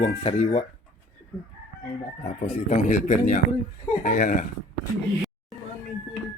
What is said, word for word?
Buang sariwa. Tapos itong helper niya. Ayan.